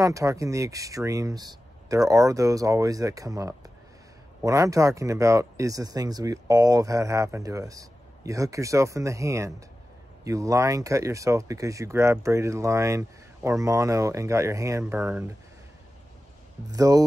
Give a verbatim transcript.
I'm talking the extremes. There are those always that come up. What I'm talking about is the things we all have had happen to us. You hook yourself in the hand. You line cut yourself because you grabbed braided line or mono and got your hand burned. Those